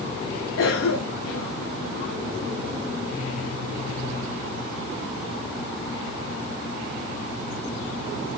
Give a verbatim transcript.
(no speech)